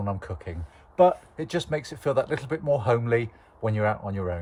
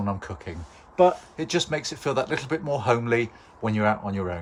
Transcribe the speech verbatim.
when I'm cooking, but it just makes it feel that little bit more homely when you're out on your own.